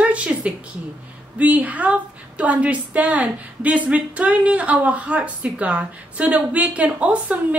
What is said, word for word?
Church is the key. We have to understand this, returning our hearts to God so that we can also make